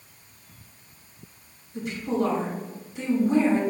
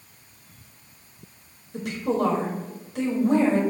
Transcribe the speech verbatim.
The people are, they wear